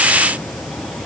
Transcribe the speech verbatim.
(no speech)